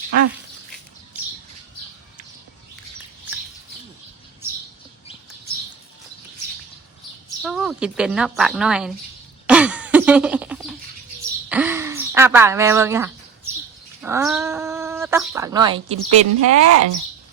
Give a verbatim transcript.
อ่ะโอ้กินเป็นเนาะปากน้อย อ่ะปากแม่เบิ่งค่ะอ๋อต้องปากน้อยกินเป็นแท้